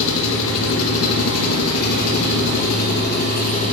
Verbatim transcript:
(no speech)